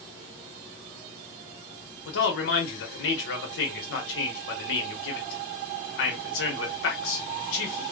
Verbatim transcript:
But I'll remind you that the nature of a thing is not changed by the name you give it. I am concerned with facts, chiefly